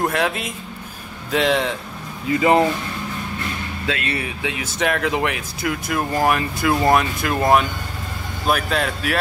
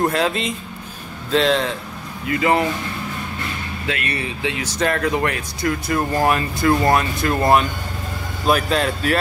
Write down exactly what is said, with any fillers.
too heavy that you don't that you that you stagger the weights two two one two one two one like that. If you